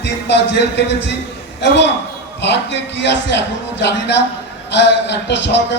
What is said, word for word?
তিনবার জেল কেটেছি এবং ভাগ্যে কি আছে এখনো জানি না। একটা সরকার